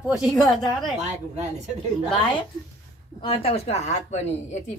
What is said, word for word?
पोसी गयो त रे बाइक उठाएछ बाइक अनि त उसको हात पनि यति